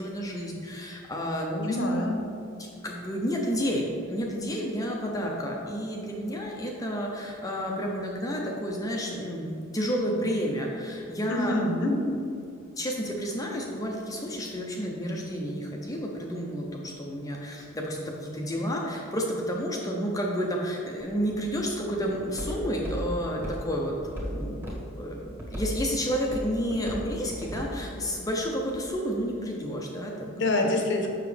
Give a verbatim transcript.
на жизнь. А, ну, не знаю, как бы нет идей, нет идей для подарка. И для меня это, а, прям иногда такое, знаешь, м, тяжелое бремя. Я Мгм. честно тебе признаюсь, бывали такие случаи, что я вообще на дни рождения не ходила, придумывала о том, что у меня, допустим, там какие-то дела, просто потому что, ну, как бы там э, не придешь с какой-то м, суммой э, такой вот. м, э, Если, если человек не близкий, да, с большой какой-то суммой, ну, не придешь, да, там, Да, действительно.